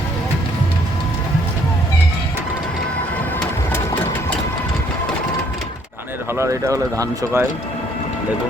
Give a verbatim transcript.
ধানের হলার, এটা হলো ধান শোকায় দেখুন।